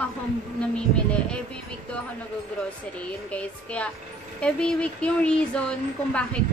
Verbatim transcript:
Ako namimili. Every week to ako nag-grocery. Yun guys. Kaya every week yung reason kung bakit